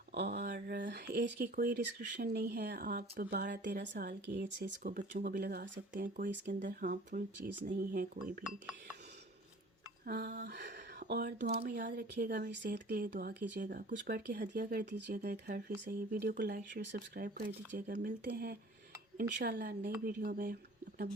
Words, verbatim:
और एज की कोई रिस्ट्रिक्शन नहीं है, आप बारह तेरह साल की एज से इसको बच्चों को भी लगा सकते हैं, कोई इसके अंदर हार्मफुल चीज़ नहीं है कोई भी। आ, और दुआ में याद रखिएगा, मेरी सेहत के लिए दुआ कीजिएगा, कुछ पढ़ के हदिया कर दीजिएगा, एक हर्फ सही। वीडियो को लाइक शेयर सब्सक्राइब कर दीजिएगा। मिलते हैं इंशाल्लाह नई वीडियो में। अपना